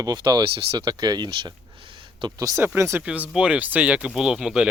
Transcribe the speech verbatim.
бовталось і все таке інше. Тобто все, в принципі, в зборі, все як і було в моделі.